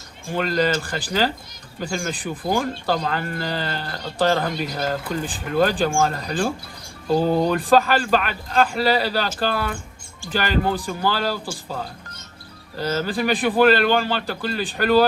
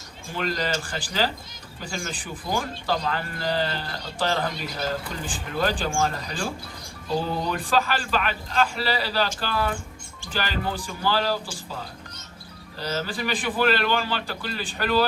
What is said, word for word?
والخشنة مثل ما تشوفون. طبعا الطيرة هم بيها كلش حلوة، جمالها حلو، والفحل بعد أحلى إذا كان جاي الموسم ماله وتصفاه. مثل ما تشوفون الألوان مالته كلش حلوة.